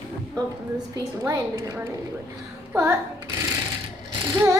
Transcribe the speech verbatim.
Oh, this piece of land didn't run into it. But this